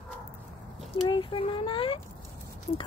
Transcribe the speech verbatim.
You ready for a night-night?